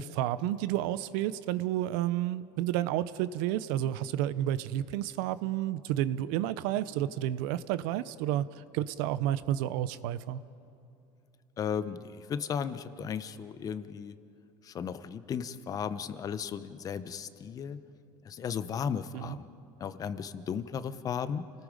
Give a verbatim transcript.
Farben, die du auswählst, wenn du, ähm, wenn du dein Outfit wählst? Also hast du da irgendwelche Lieblingsfarben, zu denen du immer greifst oder zu denen du öfter greifst? Oder gibt es da auch manchmal so Ausschweifer? Ähm, ich würde sagen, ich habe da eigentlich so irgendwie schon noch Lieblingsfarben. Es sind alles so denselben Stil. Es sind eher so warme Mhm. Farben, ja, auch eher ein bisschen dunklere Farben.